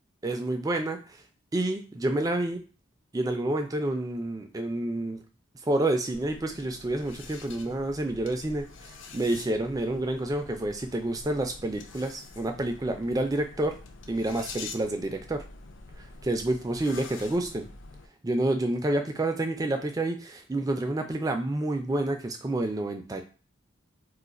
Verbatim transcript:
Es muy buena y yo me la vi y en algún momento en un, en un foro de cine, y pues que yo estuve hace mucho tiempo en un semillero de cine, me dijeron, me dieron un gran consejo que fue, si te gustan las películas, una película, mira al director y mira más películas del director, que es muy posible que te gusten. Yo, no, yo nunca había aplicado la técnica y la apliqué ahí y me encontré una película muy buena que es como del noventa